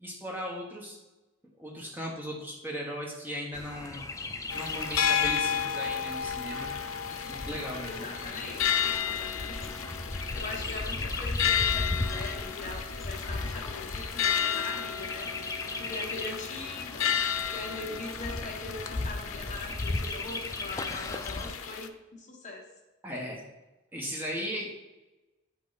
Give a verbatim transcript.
explorar outros, outros campos, outros super-heróis que ainda não, não estão bem estabelecidos ainda no cinema. Muito legal, né? Eu acho que é muita coisa que e aquele antigo, e a revista que eu sabia na H B O, foi um sucesso. Ah, é. Esses aí,